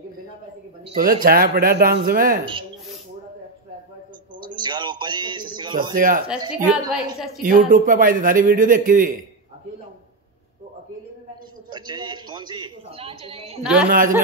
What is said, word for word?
तो छाया पड़ा डांस में। यूट्यूब पे भाई थारी वीडियो देखी थी जो नाच